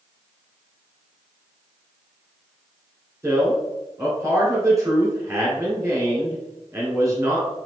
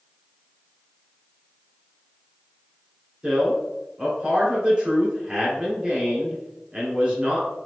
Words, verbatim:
Still, a part of the truth had been gained, and was not